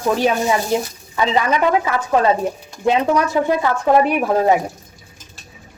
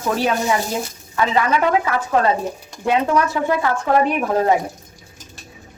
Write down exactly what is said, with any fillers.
করি আমি আজকে। আর রান্নাটা হবে কাঁচকলা দিয়ে, জ্যান্ত মাছ সবসময় কাঁচকলা দিয়েই ভালো লাগে।